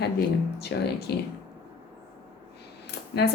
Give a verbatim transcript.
Cadê? Deixa eu olhar aqui. Nessa